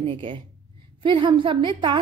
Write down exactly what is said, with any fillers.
के फिर हम सब ने ताश